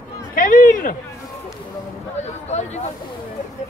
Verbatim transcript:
Kevin!